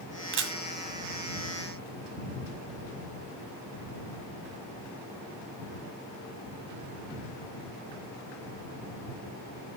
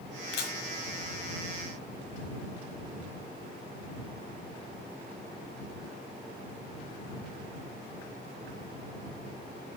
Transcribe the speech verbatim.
(no speech)